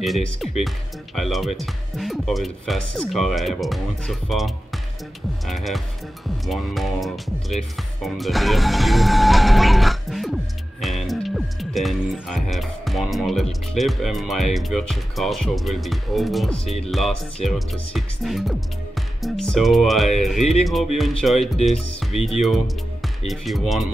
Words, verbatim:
It is quick, I love it. Probably the fastest car I ever owned so far. I have one more drift from the rear view. And then I have one more little clip and my virtual car show will be over. See, last zero to sixty. So I really hope you enjoyed this video. If you want